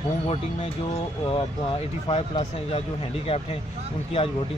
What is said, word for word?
home voting में जो पचासी प्लस हैं या जो हैंडीकैप्ड हैं उनकी आज वोटिंग